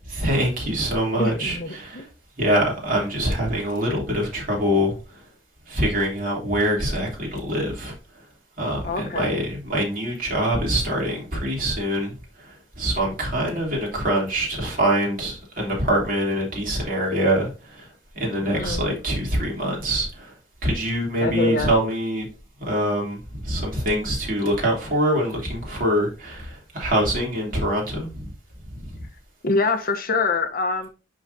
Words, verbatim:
Thank you so much. Yeah, I'm just having a little bit of trouble figuring out where exactly to live. Um, okay. And my, my new job is starting pretty soon, so I'm kind of in a crunch to find an apartment in a decent area in the next mm-hmm. like two, three months. Could you maybe okay, yeah. tell me um, some things to look out for when looking for housing in Toronto? Yeah, for sure. Um,